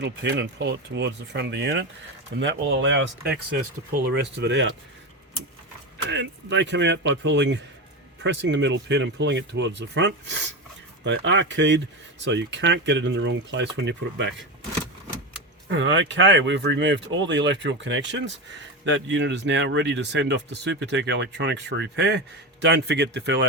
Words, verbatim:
pin and pull it towards the front of the unit, and that will allow us access to pull the rest of it out. And they come out by pulling, pressing the middle pin and pulling it towards the front. They are keyed, so you can't get it in the wrong place when you put it back. Okay, we've removed all the electrical connections. That unit is now ready to send off to Supertech Electronics for repair. Don't forget to fill out